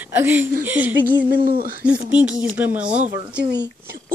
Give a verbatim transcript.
Okay. Miss Piggy's been, Miss Pinky's been my lover. Dewey.